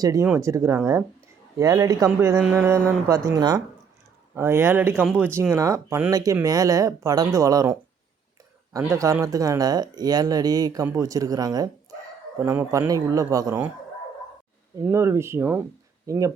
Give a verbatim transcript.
செடியும் வச்சுருக்குறாங்க. ஏழடி கம்பு என்னென்னு பார்த்தீங்கன்னா, ஏழடி கம்பு வச்சிங்கன்னா பண்ணைக்கு மேலே படர்ந்து வளரும். அந்த காரணத்துக்கான ஏழு அடி கம்பு வச்சுருக்குறாங்க. இப்போ நம்ம பண்ணைக்கு உள்ளே பார்க்குறோம். இன்னொரு விஷயம், இங்கே